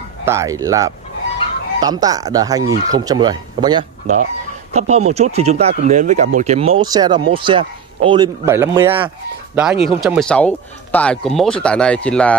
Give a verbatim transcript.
tải là tám tạ đời hai nghìn không trăm mười các bác nhé. Đó. Thấp hơn một chút thì chúng ta cùng đến với cả một cái mẫu xe là mẫu xe Olim bảy trăm năm mươi A đời hai nghìn không trăm mười sáu. Tải của mẫu xe tải này thì là